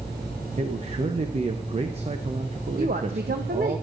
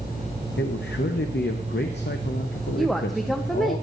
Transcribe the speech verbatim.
It would surely be of great psychological interest. You ought to become for me.